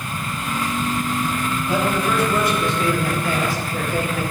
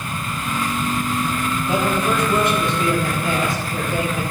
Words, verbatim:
But when the first worship was being passed,